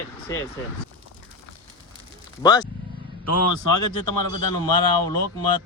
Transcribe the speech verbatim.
છે છે બસ. તો સ્વાગત છે તમારા બધાનું મારા વ્લોગમાં.